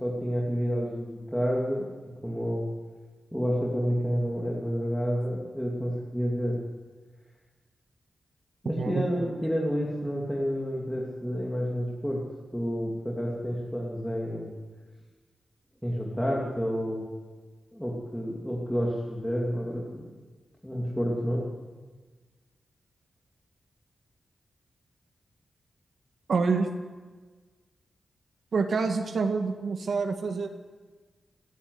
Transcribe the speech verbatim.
só tinha atividades de tarde, como o basquete americano é de madrugada, eu conseguia ver. Mas tirando, tirando isso, não tenho nenhum interesse em mais no desporto. Se tu, por acaso, tens planos em, em juntar-te ou, ou, que, ou que gostes de ver um desporto novo? Olha, por acaso gostava de começar a fazer